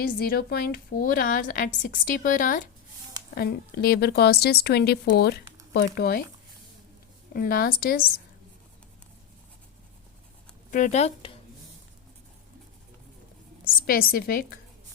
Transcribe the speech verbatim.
is zero point four hours at sixty per hour, and labor cost is twenty-four per toy. And last is product specific